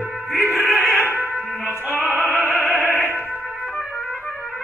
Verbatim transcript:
(no speech)